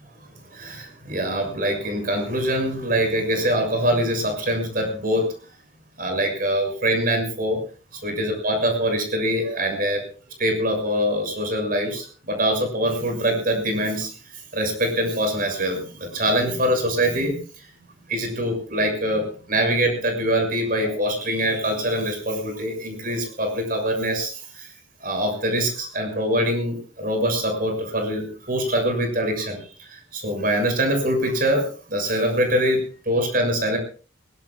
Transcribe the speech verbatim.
Yeah, like in conclusion, like I guess alcohol is a substance that both uh, like a friend and foe. So it is a part of our history and a staple of our social lives, but also powerful drug that demands respect and caution as well. The challenge for a society is to like uh, navigate the duality by fostering a culture and responsibility, increase public awareness uh, of the risks and providing robust support for who struggle with addiction. So by understanding the full picture, the celebratory toast and the silent